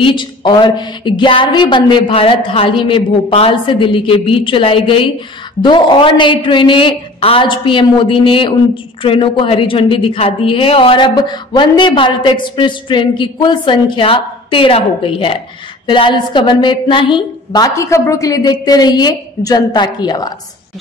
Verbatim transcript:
बीच। और ग्यारहवीं वंदे भारत हाल ही में भोपाल से दिल्ली के बीच चलाई गई। दो और नई ट्रेनें आज पीएम मोदी ने उन ट्रेनों को हरी झंडी दिखा दी है और अब वंदे भारत एक्सप्रेस ट्रेन की कुल संख्या तेरह हो गई है। फिलहाल इस खबर में इतना ही। बाकी खबरों के लिए देखते रहिए जनता की आवाज।